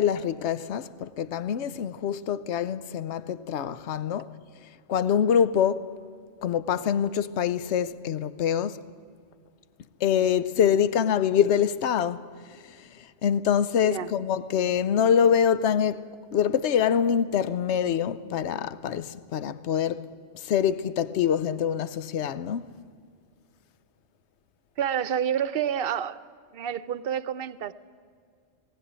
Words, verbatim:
las riquezas, porque también es injusto que alguien se mate trabajando, cuando un grupo, como pasa en muchos países europeos, eh, se dedican a vivir del Estado. Entonces, Ya. como que no lo veo tan... e- De repente llegar a un intermedio para, para, el- para poder ser equitativos dentro de una sociedad, ¿no? Claro, o sea, yo creo que ah, en el punto que comentas